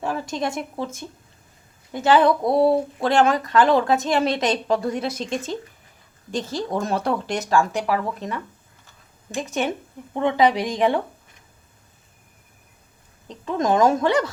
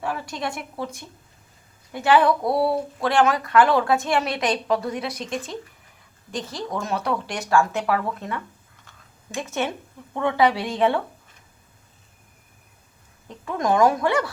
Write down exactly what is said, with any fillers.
তাহলে ঠিক আছে করছি। যাই হোক, ও করে আমাকে খাওয়ালো, ওর কাছেই আমি এটা এই পদ্ধতিটা শিখেছি। দেখি ওর মতো টেস্ট আনতে পারবো কি না। দেখছেন পুরোটা বেরিয়ে গেল, একটু নরম হলে